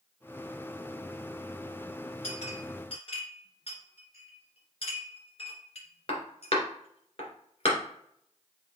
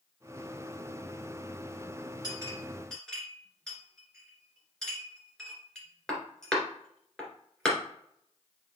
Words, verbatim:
(no speech)